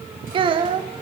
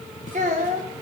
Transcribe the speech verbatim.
two